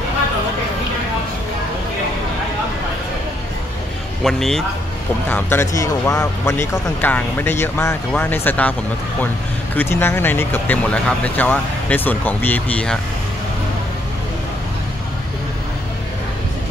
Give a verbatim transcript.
วันนี้ผมถามเจ้าหน้าที่เขาบอกว่าวันนี้ก็กลางๆไม่ได้เยอะมากแต่ว่าในสายตาผมทุกคนคือที่นั่งข้างในนี้เกือบเต็มหมดแล้วครับโดยเฉพาะในส่วนของ วี ไอ พี ฮะ